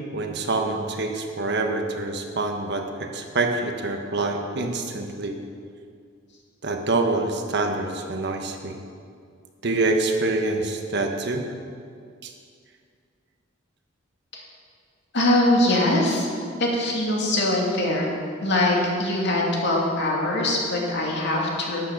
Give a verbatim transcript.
when someone takes forever to respond but expects you to reply instantly. That double standards annoys me. Do you experience that too? Oh, yes. It feels so unfair. Like you had twelve hours, but I have to